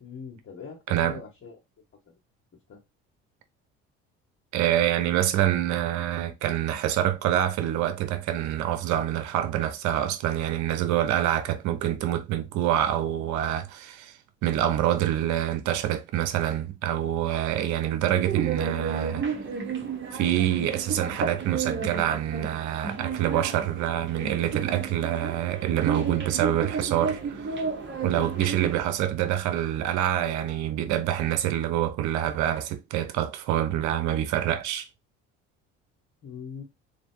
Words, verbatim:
امم طب ايه اكتر حاجه انا وحشيه حصلت شفتها؟ آه، يعني مثلا آه، كان حصار القلاع في الوقت ده كان افظع من الحرب نفسها اصلا. يعني الناس جوه القلعة كانت ممكن تموت من الجوع او آه، من الامراض اللي انتشرت مثلا، او آه، يعني لدرجة ان آه، في اساسا حالات مسجلة عن آه، اكل بشر آه، من قلة الاكل آه، اللي موجود بسبب الحصار. ولو الجيش اللي بيحاصر ده دخل القلعة يعني بيدبح الناس اللي جوه كلها، بقى ستات أطفال، لا ما بيفرقش. مم.